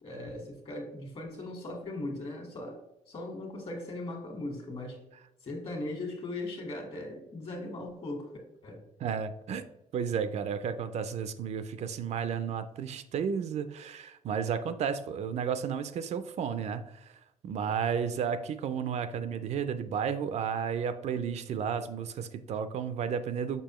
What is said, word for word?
É, você ficar de fone você não sofre muito, né? Só, só não consegue se animar com a música, mas sertanejo acho que eu ia chegar até desanimar um pouco, cara. É, pois é, cara, é o que acontece às vezes comigo, eu fico assim malhando numa tristeza, mas acontece, pô, o negócio é não esquecer o fone, né? Mas aqui, como não é academia de rede, é de bairro, aí a playlist lá, as músicas que tocam, vai depender do